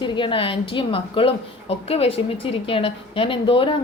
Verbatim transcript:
ിരിക്കുകയാണ് ആൻറ്റിയും മക്കളും ഒക്കെ വിഷമിച്ചിരിക്കുകയാണ്. ഞാൻ എന്തോരം